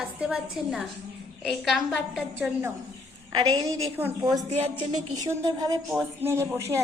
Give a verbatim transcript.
আসতে পারছেন না এই কাম বাটটার জন্য। আর এই দেখুন পোজ দেওয়ার জন্য কি সুন্দরভাবে পোজ মেরে বসে আছে।